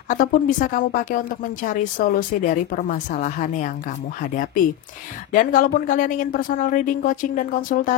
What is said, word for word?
ataupun bisa kamu pakai untuk mencari solusi dari permasalahan yang kamu hadapi. Dan kalaupun kalian ingin personal reading, coaching, dan konsultasi